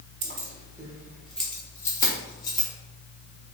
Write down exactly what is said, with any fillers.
(no speech)